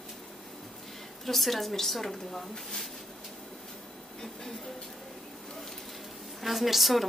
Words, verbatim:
Трусы размер сорок два. Размер сорок.